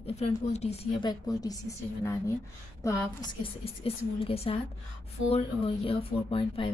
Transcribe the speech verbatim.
front post DC या back post DC stitch बना रही हैं तो आप उसके इस, इस वूल के साथ फोर या फोर पॉइंट फाइव